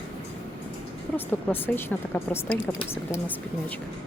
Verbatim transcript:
Просто класична, така простенька повсякденна спідничка.